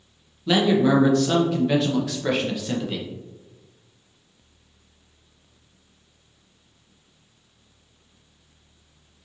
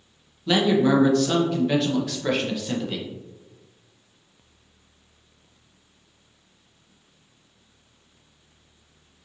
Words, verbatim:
Lanyard murmured some conventional expression of sympathy.